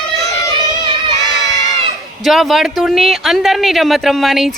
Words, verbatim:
જો વર્તુળની અંદરની રમત રમવાની